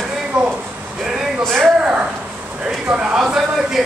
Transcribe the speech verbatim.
Get an angle. Get an angle. There. There you go. Now outside leg kick.